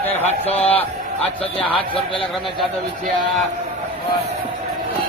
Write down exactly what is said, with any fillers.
સાતસો આઠસો ત્યાં સાતસો રૂપિયા રમેશ જાદવ વિછ્યા